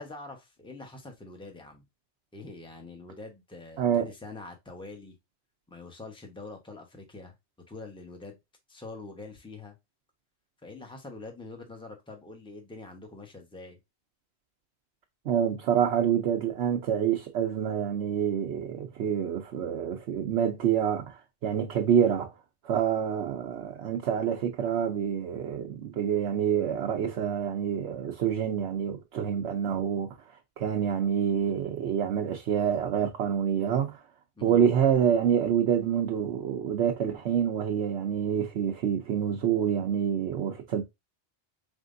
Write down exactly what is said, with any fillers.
عايز اعرف ايه اللي حصل في الوداد يا عم. ايه يعني الوداد آه، تاني آه، سنة على التوالي ما يوصلش الدوري ابطال افريقيا، بطولة اللي الوداد صار وجال فيها. فايه اللي حصل الوداد من وجهة نظرك؟ طب قول لي ايه الدنيا عندكم ماشية ازاي؟ آه، بصراحة الوداد الآن تعيش أزمة يعني في, في, في مادية يعني كبيرة. فأنت على فكرة ب ب- يعني رئيس يعني سجن يعني اتهم بأنه كان يعني يعمل أشياء غير قانونية. امم. ولهذا يعني الوداد منذ ذاك الحين وهي يعني في في في نزول يعني وفي